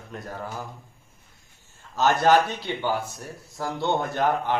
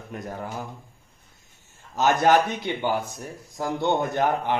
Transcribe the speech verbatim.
रखने जा रहा हूं। आजादी के बाद से सन दो हज़ार आठ